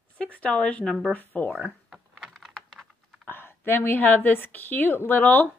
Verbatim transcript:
six dollars, number four. Then we have this cute little